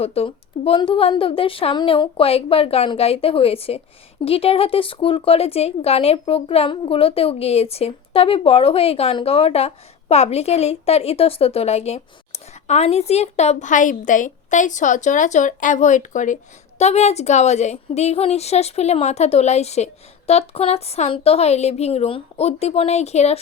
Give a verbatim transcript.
হতো। বন্ধু বান্ধবদের সামনেও কয়েকবার গান গাইতে হয়েছে। গিটার হাতে স্কুল কলেজে গানের প্রোগ্রামগুলোতেও গেয়েছে। তবে বড় হয়ে গান গাওয়াটা পাবলিকেলি তার ইতস্তত লাগে, আনইজি একটা ভাইব দেয়, তাই সচরাচর অ্যাভয়েড করে। তবে আজ গাওয়া যায়। দীর্ঘ নিঃশ্বাস ফেলে মাথা তোলায় সে। তৎক্ষণাৎ শান্ত হয় লিভিং রুম। উদ্দীপনায় ঘেরা